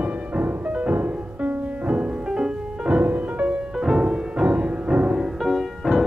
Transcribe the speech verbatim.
(no speech)